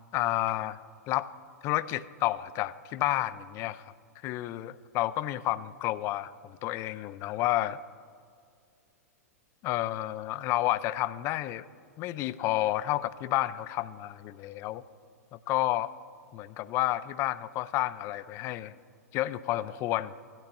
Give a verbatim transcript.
อ่ารับธุรกิจต่อจากที่บ้านอย่างเงี้ยครับคือเราก็มีความกลัวของตัวเองอยู่นะว่าเออเราอาจจะทำได้ไม่ดีพอเท่ากับที่บ้านเขาทำมาอยู่แล้วแล้วก็เหมือนกับว่าที่บ้านเขาก็สร้างอะไรไปให้เยอะอยู่พอสมควร